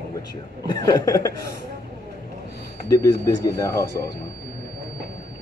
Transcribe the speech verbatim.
with you. Dip this biscuit in that hot sauce, man.